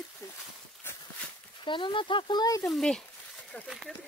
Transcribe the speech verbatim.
Ben ona takılaydım bir.